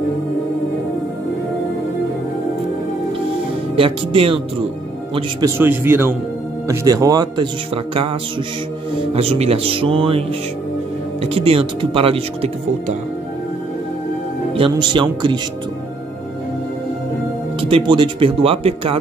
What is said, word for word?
É aqui dentro onde as pessoas viram as derrotas, os fracassos, as humilhações. É aqui dentro que o paralítico tem que voltar e anunciar um Cristo que tem poder de perdoar pecados